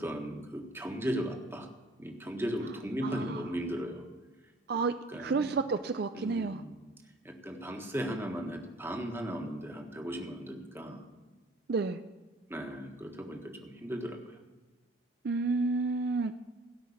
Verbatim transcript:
어떤 그 경제적 압박, 이 경제적으로 독립하기가 너무 아. 힘들어요. 아 그럴 약간 수밖에 없을 것 같긴 해요. 음 약간 방세 하나만 해도 방 하나 얻는데 한 백오십만 원 드니까 네. 네. 그렇다 보니까 좀 힘들더라고요. 음.